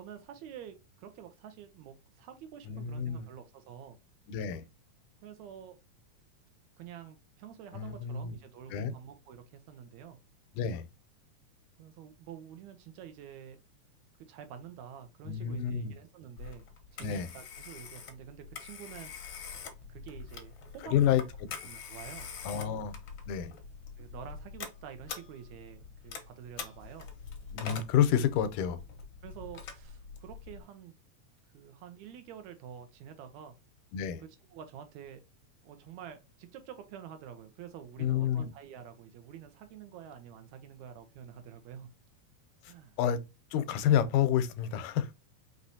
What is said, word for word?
저는 사실 그렇게 막 사실 뭐 사귀고 싶은 그런 생각 음, 별로 없어서 네. 그래서 그냥 평소에 하던 것처럼 음, 이제 놀고 네. 밥 먹고 이렇게 했었는데요. 네. 그래서 뭐 우리는 진짜 이제 그 잘 맞는다 그런 식으로 이제 음, 얘기를 했었는데 네. 재밌다 그런 식으로 얘기했었는데 근데 그 친구는 그게 이제 호감을 그린라이트. 너무 좋아요. 아, 네. 그 너랑 사귀고 싶다 이런 식으로 이제 그 받아들였나 봐요. 음, 그럴 수 있을 것 같아요. 그래서 그렇게 한 그 한 일, 이 개월을 더 지내다가 네. 그 친구가 저한테 어, 정말 직접적으로 표현을 하더라고요. 그래서 우리는 어떤 음, 사이야라고 이제 우리는 사귀는 거야 아니면 안 사귀는 거야라고 표현을 하더라고요. 아, 좀 가슴이 아파오고 있습니다.